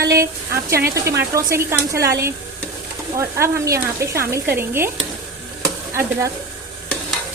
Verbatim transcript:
ले, आप चाहें तो टमाटरों से ही काम चला लें। और अब हम यहाँ पे शामिल करेंगे अदरक।